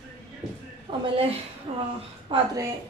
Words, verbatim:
ಆಮೇಲೆ ಪಾತ್ರೆ